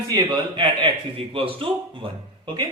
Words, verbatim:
differentiable at x is equals to one. Okay.